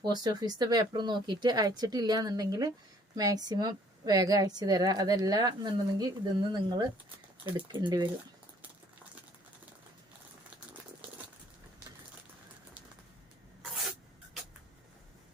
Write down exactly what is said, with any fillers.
Post ഓഫീസിലെ paper നോക്കിയിട്ട് അയച്ചിട്ടില്ല എന്നുണ്ടെങ്കിൽ മാക്സിമം വേഗം അയച്ചു തരാം. അതല്ല എന്നുണ്ടെങ്കിൽ ഇതൊന്ന് നിങ്ങൾ എടുക്കേണ്ടി വരും.